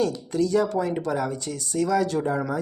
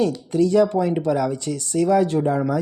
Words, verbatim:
ત્રીજા પોઈન્ટ પર આવે છે સેવા જોડાણમાં